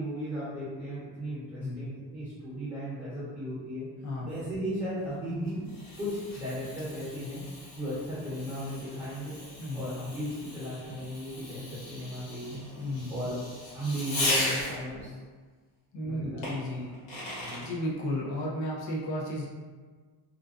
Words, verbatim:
Movies आप देखते हैं कितनी इंटरेस्टिंग, हुँ। कितनी स्टोरी लाइन गज़ब की होती है, हाँ। वैसे ही शायद अभी भी कुछ डायरेक्टर्स ऐसे हैं जो अच्छा सिनेमा हमें दिखाएँगे हुँ। और हम भी इसकी तलाश में रहेंगे कि बेहतर सिनेमा देखें हुँ। और हम भी टाइम्स हुँ, जी, जी। जी, बिल्कुल और मैं आपसे एक और चीज़